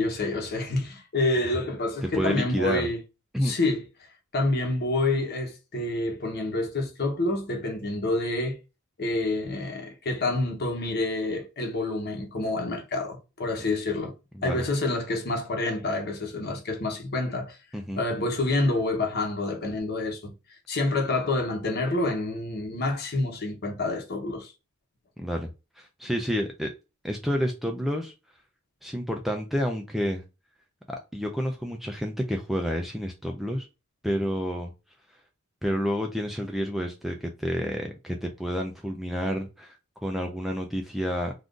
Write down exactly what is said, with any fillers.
Yo sé, yo sé. Eh, lo que pasa es Se que puede también liquidar. voy sí, también voy, este, poniendo este stop loss dependiendo de, eh, qué tanto mire el volumen, cómo va el mercado, por así decirlo. Hay Vale. veces en las que es más cuarenta, hay veces en las que es más cincuenta. Ujú. Eh, voy subiendo o voy bajando dependiendo de eso. Siempre trato de mantenerlo en un máximo cincuenta de stop loss. Vale. Sí, sí, eh, esto del stop loss es importante, aunque ah, yo conozco mucha gente que juega, eh, sin stop loss, pero, pero luego tienes el riesgo este que te, que te puedan fulminar con alguna noticia